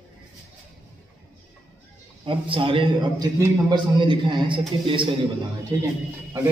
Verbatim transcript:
अब सारे अब जितने भी नंबर्स हमने लिखा है सबकी प्लेस वैल्यू बताना है, ठीक है। अगर